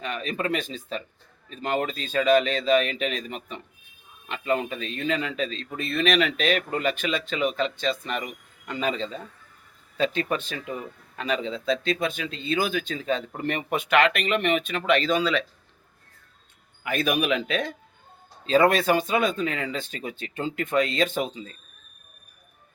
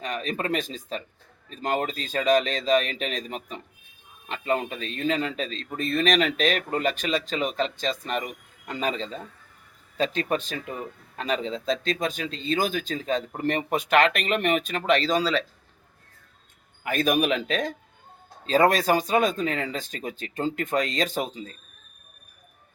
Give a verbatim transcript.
Information ఇస్తారు. ఇది మా వాడు తీసాడా లేదా ఏంటి అనేది మొత్తం అట్లా ఉంటుంది యూనియన్ అంటే. అది ఇప్పుడు యూనియన్ అంటే ఇప్పుడు లక్ష లక్షలు కలెక్ట్ చేస్తున్నారు అన్నారు కదా, థర్టీ పర్సెంట్ అన్నారు కదా. థర్టీ పర్సెంట్ ఈరోజు వచ్చింది కాదు. ఇప్పుడు మేము స్టార్టింగ్లో మేము వచ్చినప్పుడు ఐదు వందలే ఐదు వందలు అంటే ఇరవై సంవత్సరాలు అవుతుంది నేను ఇండస్ట్రీకి వచ్చి, ట్వంటీ ఫైవ్ ఇయర్స్ అవుతుంది.